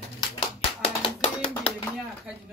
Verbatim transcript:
anzimbi emyaka gino